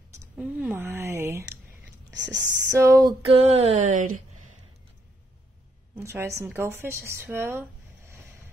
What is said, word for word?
Oh my, this is so good. I'll try some goldfish as well.